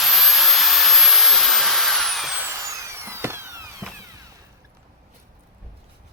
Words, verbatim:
(no speech)